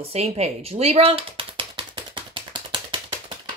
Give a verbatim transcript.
the same page. Libra.